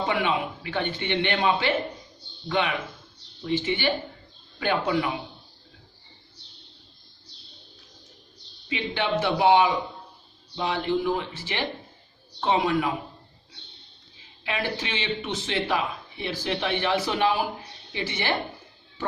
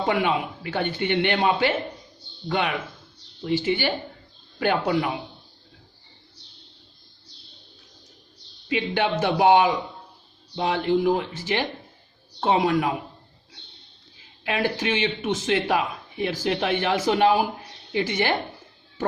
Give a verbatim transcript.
proper noun because it is a name of a girl. So it is a proper noun. Picked up the ball. Ball, you know, it is a common noun. And threw it to Sweta. Here Sweta is also noun. It is a